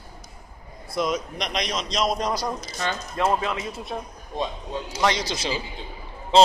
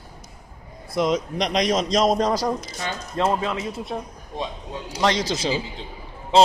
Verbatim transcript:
So now you want you want to be on the show? Huh? You want to be on the YouTube show? What? what, what My YouTube show.